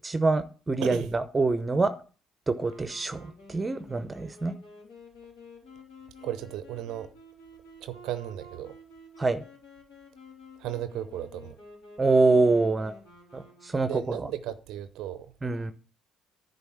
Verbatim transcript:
一番売り上げが多いのはどこでしょうっていう問題ですね。これちょっと俺の直感なんだけど、はい。羽田空港だと思う。おー、なるほど。その心は。なんでかっていうと、うん。